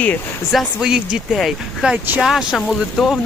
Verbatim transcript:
за своїх дітей. Хай чаша молитовна